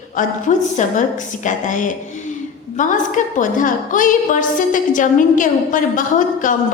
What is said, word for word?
अद्भुत सबक सिखाता है। बांस का पौधा कोई वर्षों तक जमीन के ऊपर बहुत कम